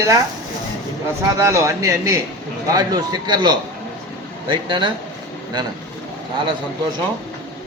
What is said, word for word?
ప్రసాదాలు అన్ని అన్ని కార్డులు స్టిక్కర్లు రైట్ నానా నానా చాలా సంతోషం.